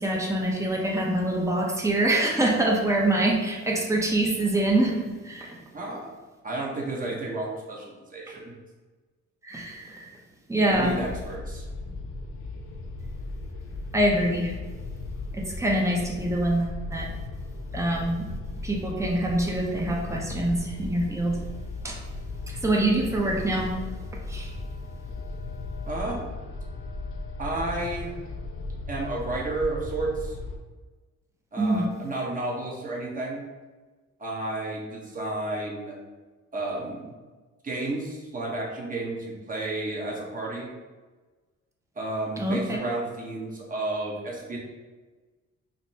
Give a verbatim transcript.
statue, and I feel like I have my little box here of where my expertise is in. Oh, I don't think there's anything wrong with specialization. Yeah. We need experts. I agree. It's kind of nice to be the one that um, people can come to if they have questions in your field. So what do you do for work now? Uh, I am a writer of sorts. Uh, mm-hmm. I'm not a novelist or anything. I design um, games, live action games you play as a party, um, oh, based okay. around themes of espionage.